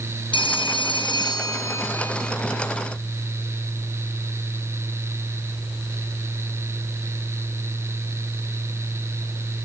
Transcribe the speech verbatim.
(no speech)